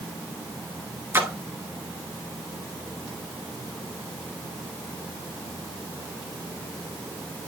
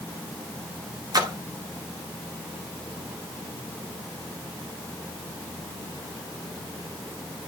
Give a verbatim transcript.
(no speech)